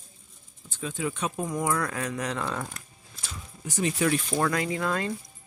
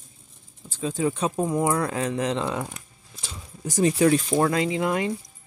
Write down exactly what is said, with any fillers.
Let's go through a couple more, and then uh, this is gonna be thirty-four ninety-nine.